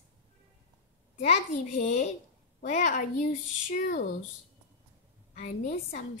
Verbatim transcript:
Daddy Pig, where are your shoes? I need some